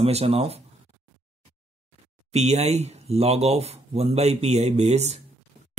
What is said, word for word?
summation of pi log of one by pi base